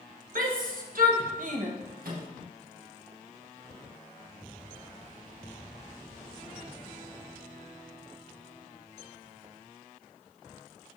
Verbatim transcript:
Mister Peanut.